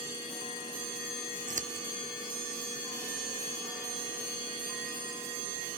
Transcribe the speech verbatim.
(no speech)